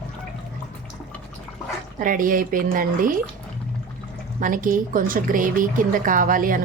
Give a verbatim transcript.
Ready అయిపోయిందండి. మనకి కొంచెం గ్రేవీ కింద కావాలి అను